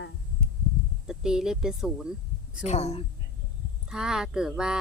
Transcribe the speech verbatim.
จะตีเลขเป็นศูนย์ศูนย์ถ้าเกิดว่า